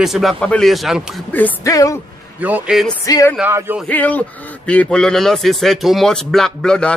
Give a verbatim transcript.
It's a black population. Be still. You insane now, you heal. People don't know, see, say too much black blood.